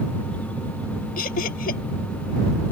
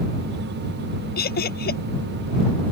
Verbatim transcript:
(no speech)